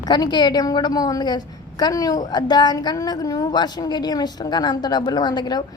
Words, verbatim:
కానీ కేటీఎం కూడా బాగుంది గైస్. కానీ న్యూ దానికన్నా నాకు న్యూ వర్షన్ కేటీఎం ఇష్టం, కానీ అంత డబ్బులు మన దగ్గర